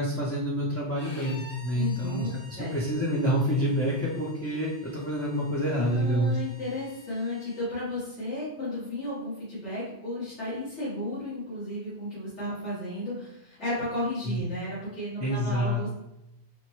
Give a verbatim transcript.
fazendo o meu trabalho bem, né, então se Uhum, você certo. precisa me dar um feedback é porque eu estou fazendo alguma coisa errada, Ah, digamos. interessante. Então para você, quando vinha algum feedback, por estar inseguro, inclusive, com o que você estava fazendo, era para corrigir, Sim. né, era porque não estava algo Exato.